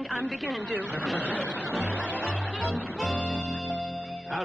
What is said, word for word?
I'm beginning to.